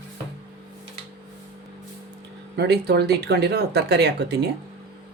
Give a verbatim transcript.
ನೋಡಿ ತೊಳೆದು ಇಟ್ಕೊಂಡಿರೋ ತರಕಾರಿ ಹಾಕೋತೀನಿ.